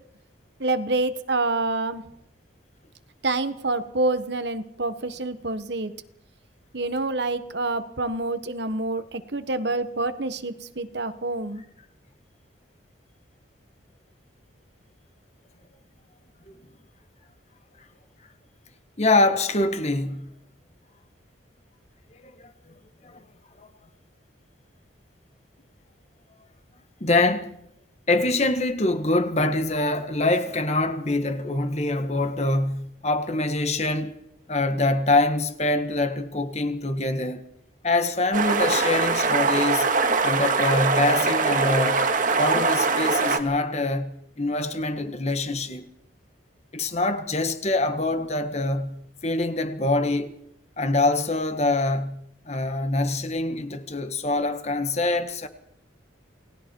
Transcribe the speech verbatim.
liberates uh, time for personal and professional pursuit. You know, like uh, promoting a more equitable partnerships with a home. Yeah, absolutely. Then efficiently to good, but is a life cannot be that only about uh, optimization, uh, the time spent that cooking together. As family, the sharing stories and that uh, passing and uh, boundary space is not uh, investment in relationship. It's not just about that uh, feeding that body and also the uh, nurturing it to solve of concepts